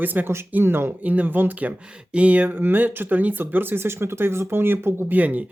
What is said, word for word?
powiedzmy jakąś inną, innym wątkiem. I my, czytelnicy, odbiorcy, jesteśmy tutaj zupełnie pogubieni.